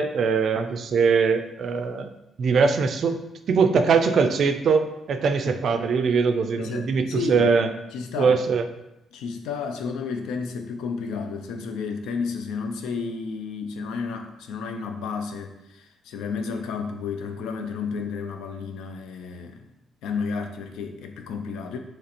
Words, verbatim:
eh, anche se eh, diverso, nel senso, tipo da calcio calcetto e tennis e padel, io li vedo così, non so, dimmi tu Sì, se ci può sta, essere... ci sta, secondo me il tennis è più complicato, nel senso che il tennis se non sei, se non hai una, se non hai una base, se vai in mezzo al campo puoi tranquillamente non prendere una pallina e, e annoiarti perché è più complicato.